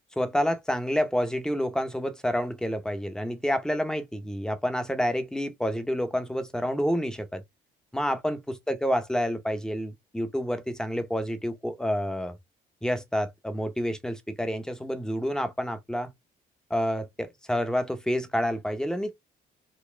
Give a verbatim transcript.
स्वतःला चांगल्या पॉझिटिव्ह लोकांसोबत सराउंड केलं पाहिजे आणि ते आपल्याला माहिती आहे, की आपण असं डायरेक्टली पॉझिटिव्ह लोकांसोबत सराउंड होऊ नाही शकत. मग आपण पुस्तकं वाचायला पाहिजे. YouTubeवरती चांगले पॉझिटिव्ह को अ, हे असतात मोटिव्हेशनल स्पीकर यांच्यासोबत जोडून आपण आपला अ, त्या सर्वात तो फेज काढायला पाहिजे आणि